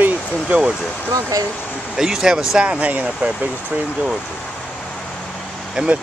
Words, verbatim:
From Georgia. Come on, Kaylee. They used to have a sign hanging up there, biggest tree in Georgia. And